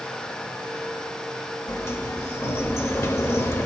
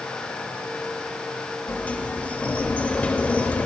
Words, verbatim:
(no speech)